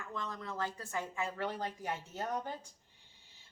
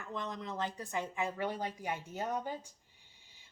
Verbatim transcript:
well, I'm going to like this. I, I really like the idea of it.